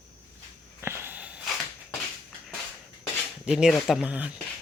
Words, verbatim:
Dinira tamang